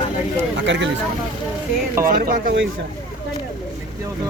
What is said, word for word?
అక్కడికి వెళ్ళి